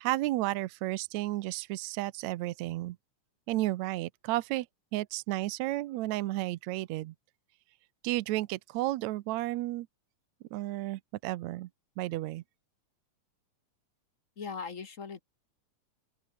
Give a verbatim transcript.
Having water first thing just resets everything. And you're right, coffee hits nicer when I'm hydrated. Do you drink it cold or warm or whatever, by the way? Yeah, I usually